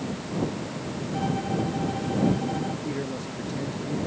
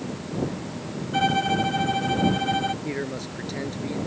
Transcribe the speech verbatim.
Peter must pretend to be